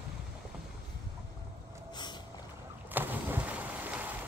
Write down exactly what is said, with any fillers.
(no speech)